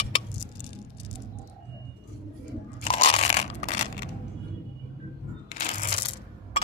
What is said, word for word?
(no speech)